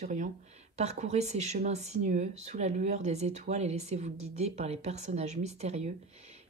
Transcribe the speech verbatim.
parcourez ces chemins sinueux sous la lueur des étoiles et laissez-vous guider par les personnages mystérieux